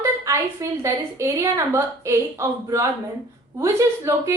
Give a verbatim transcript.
I feel there is area number eight of Broadman, which is located